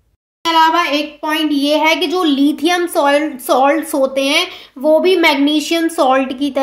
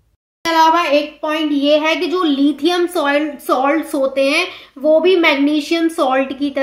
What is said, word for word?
अलावा एक पॉइंट ये है कि जो लिथियम सॉल्ट सॉल्ट्स होते हैं वो भी मैग्नीशियम सॉल्ट की तरह